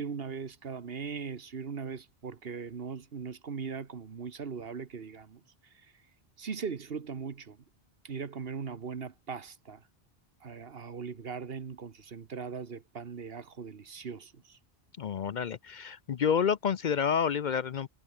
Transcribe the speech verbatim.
una vez cada mes, ir una vez porque no, es- no es comida como muy saludable que digamos. Sí se disfruta mucho ir a comer una buena pasta a, a Olive Garden con sus entradas de pan de ajo deliciosos. Órale. Yo lo consideraba Oliver Garden un